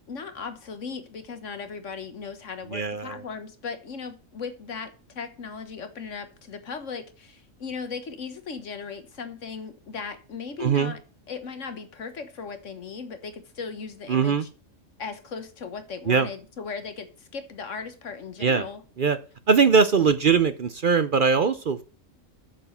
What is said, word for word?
not obsolete because not everybody knows how to work the Yeah. platforms, but you know, with that technology opening up to the public, you know, they could easily generate something that maybe Mhm. not, it might not be perfect for what they need, but they could still use the Mhm. image as close to what they Yeah. wanted to where they could skip the artist part in Yeah. general. Yeah. I think that's a legitimate concern, but I also